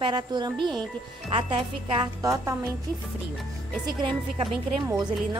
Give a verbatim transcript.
temperatura ambiente até ficar totalmente frio. Esse creme fica bem cremoso, ele não